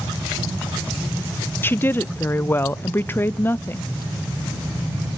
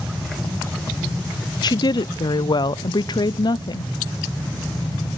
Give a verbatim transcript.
She did it very well and betrayed nothing.